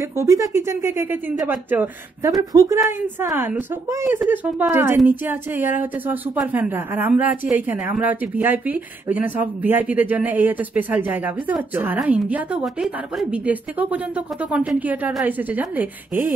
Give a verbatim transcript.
কবিতা কিচেনকে কে কে চিনতে পারছো? তারপরে ফুকরা ইনসান, সবাই এসেছে সবাই। যে নিচে আছে এরা হচ্ছে সব সুপার ফ্যানরা, আর আমরা আছি এইখানে, আমরা হচ্ছে ভিআইপি, ওই জন্য সব ভিআইপি দের জন্য এই হচ্ছে স্পেশাল জায়গা, বুঝতে পারছো? সারা ইন্ডিয়া তো বটেই, তারপরে বিদেশ থেকেও পর্যন্ত কত কন্টেন্ট ক্রিয়েটাররা এসেছে জানলে। এই